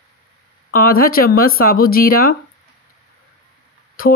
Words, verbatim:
आधा चम्मच साबुत जीरा,